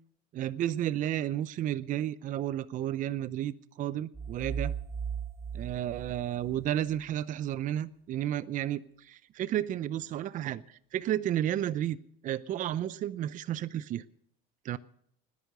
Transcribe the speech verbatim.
آه، بإذن الله الموسم الجاي أنا بقول لك أهو ريال مدريد قادم وراجع. آه وده لازم حاجة تحذر منها، لأن ما يعني فكرة إن بص هقول لك على حاجة، فكرة إن ريال مدريد آه تقع موسم مفيش مشاكل فيها، تمام.